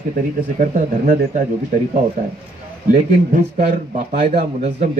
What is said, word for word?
के तरीके से करता है, धरना देता है, जो भी तरीका होता है, लेकिन घुस कर बाकायदा मुनज़्ज़म